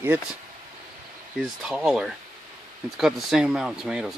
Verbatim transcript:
it is taller. It's got the same amount of tomatoes.